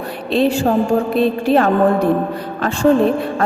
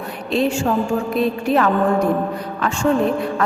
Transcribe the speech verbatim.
এ সম্পর্কে একটি আমল দিন। আসলে